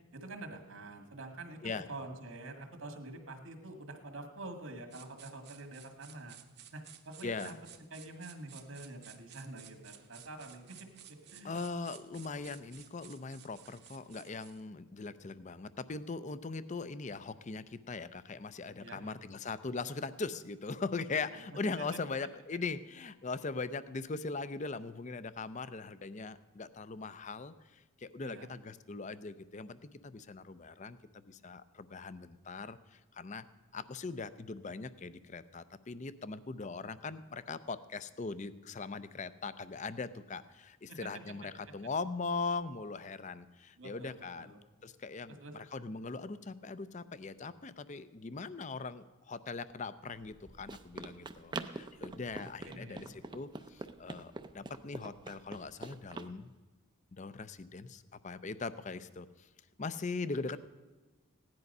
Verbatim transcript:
Itu kan dadakan, sedangkan itu di Iya. konser, aku tahu sendiri pasti itu udah pada full tuh ya, kalau hotel-hotel di daerah sana. Nah, Kakaknya ini Iya. dapet kayak gimana nih hotelnya Kak, di sana gitu? Aku penasaran nih. Eee, lumayan ini kok, lumayan proper kok, nggak yang jelek-jelek banget. Tapi untu untung itu ini ya, hokinya kita ya Kak, kayak masih ada Iya. kamar tinggal satu langsung kita cus gitu. Kayak udah nggak usah banyak ini, nggak usah banyak diskusi lagi, udahlah mumpung ini ada kamar dan harganya nggak terlalu mahal, kayak udahlah kita Iya. gas dulu aja gitu. Yang penting kita bisa naruh barang, kita bisa rebahan bentar, karena aku sih udah tidur banyak ya di kereta, tapi ini temanku dua orang kan mereka podcast tuh di selama di kereta, kagak ada tuh Kak, istirahatnya mereka tuh ngomong mulu, heran. Ya udah Betul kan, betul. terus kayak yang Terus terus? mereka udah mengeluh, "Aduh capek aduh capek." "Ya capek, tapi gimana orang hotelnya kena prank," gitu kan, aku bilang gitu. Ya udah akhirnya dari situ, eee, dapat nih hotel kalau nggak salah Daun Daun Residence apa apa itu pokoknya di situ. Masih deket-deket